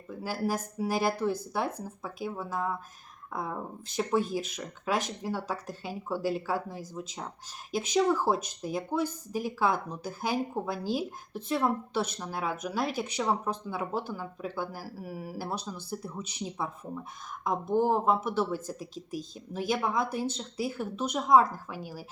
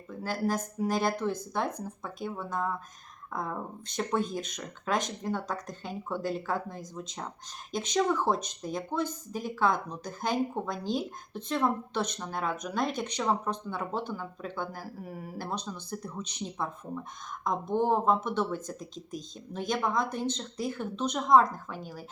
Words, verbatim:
не, не, не рятує ситуацію, навпаки, вона ще погіршує. Краще б він отак тихенько, делікатно і звучав. Якщо ви хочете якусь делікатну, тихеньку ваніль, то цю я вам точно не раджу. Навіть якщо вам просто на роботу, наприклад, не, не можна носити гучні парфуми, або вам подобаються такі тихі. Ну, є багато інших тихих, дуже гарних ванілей.